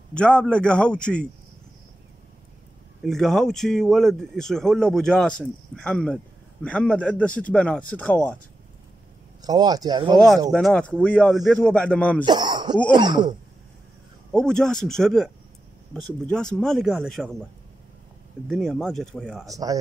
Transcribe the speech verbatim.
جاب له قهوجي، القهوجي ولد يصيحون له ابو جاسم محمد، محمد عنده ست بنات، ست خوات. خوات يعني خوات بنات وياه بالبيت، هو بعده ما مزوج وامه. ابو جاسم سبع، بس ابو جاسم ما لقى له شغله، الدنيا ما جت وياه. صحيح.